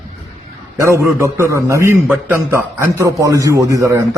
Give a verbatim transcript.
ಯಾರೊಬ್ರು doctor Naveen Bhat ಅಂತ anthropology ಓದಿದ್ದಾರೆ ಅಂತ